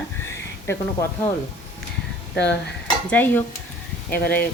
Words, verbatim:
এটা কোনো কথা হলো? তা যাই হোক, এবারে